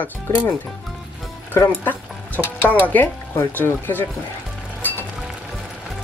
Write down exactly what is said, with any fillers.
끓이면 돼요. 그럼 딱 적당하게 걸쭉해질 거예요.